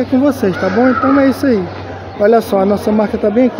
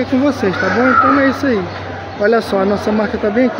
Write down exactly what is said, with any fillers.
com vocês, tá bom? Então é isso aí. Olha só, a nossa marca tá bem aqui.